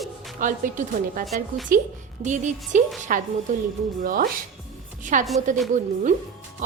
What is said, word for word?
অল্প একটু ধনেপাতার কুচি, দিয়ে দিচ্ছি স্বাদ মতো লেবুর রস, স্বাদ মতো দেবো নুন,